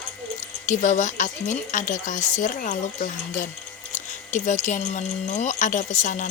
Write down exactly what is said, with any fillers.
Di bawah admin ada kasir lalu pelanggan. Di bagian menu ada pesanan